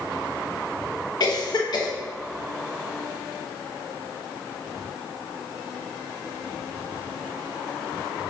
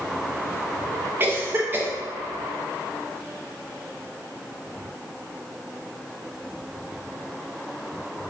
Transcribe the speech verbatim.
(no speech)